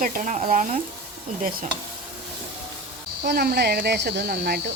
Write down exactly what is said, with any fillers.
കിട്ടണം, അതാണ് ഉദ്ദേശം. അപ്പോൾ നമ്മൾ ഏകദേശം ഇത് നന്നായിട്ട്